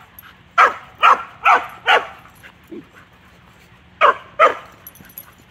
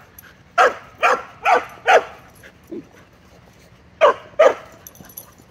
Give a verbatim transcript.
(no speech)